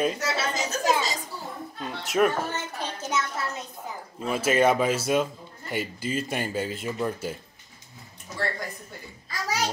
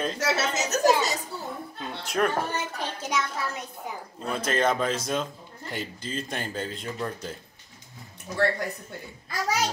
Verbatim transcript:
Okay. This is in school. Mm, sure. I want to take it out by myself. You want to take it out by yourself? Uh-huh. Hey, do your thing, baby. It's your birthday. A great place to put it.